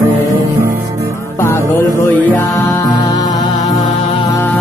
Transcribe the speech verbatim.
পাগল হইয়া